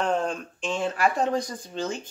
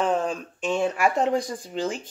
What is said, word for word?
Um, and I thought it was just really